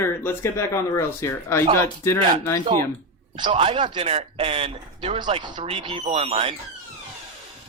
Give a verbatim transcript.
Let's get back on the rails here. Uh, you oh, got dinner yeah, at nine p.m. So, so I got dinner, and there was like three people in line.